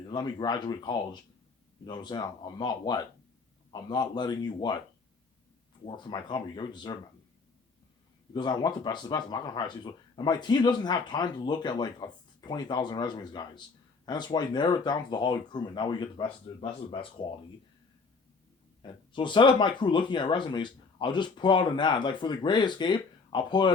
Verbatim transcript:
You let me graduate college. You know what I'm saying? I'm not what? I'm not letting you what? Work for my company. You deserve it. Because I want the best of the best. I'm not going to hire people. And my team doesn't have time to look at like a twenty thousand resumes, guys. And that's why I narrow it down to the Hollywood crewman. Now we get the best of the best of the best quality. And so instead of my crew looking at resumes, I'll just put out an ad. Like for the Great Escape, I'll put